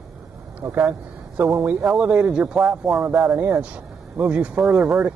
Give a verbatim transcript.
Okay? So when we elevated your platform about an inch, moved you further vertically,